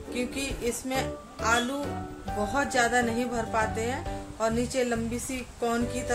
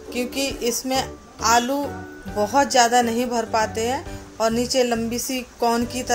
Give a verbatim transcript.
क्योंकि इसमें आलू बहुत ज़्यादा नहीं भर पाते हैं और नीचे लंबी सी कॉर्न की तरह